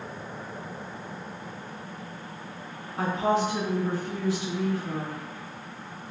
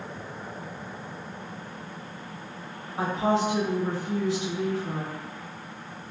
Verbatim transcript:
I positively refused to leave her.